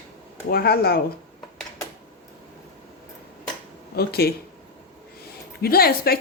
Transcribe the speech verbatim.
wahala. Okay, you don't expect